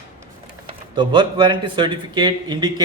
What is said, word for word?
The work warranty certificate indicates